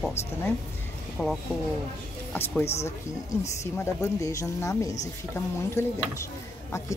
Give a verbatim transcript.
posta, né? Eu coloco as coisas aqui em cima da bandeja na mesa e fica muito elegante. Aqui